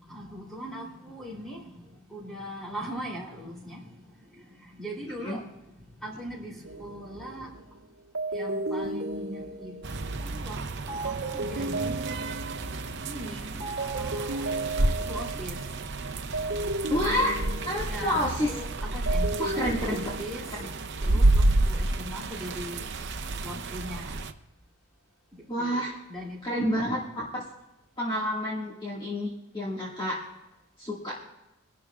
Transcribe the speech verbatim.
Kebetulan aku ini udah lama ya lulusnya. Jadi dulu aku ingat di sekolah yang paling ingat itu waktu ini office. Wah, kan office. Apa sih? Wah, keren keren banget. Terus waktu S M A aku jadi waktunya. Wah, dan itu keren banget. Apa pengalaman yang ini yang kakak suka?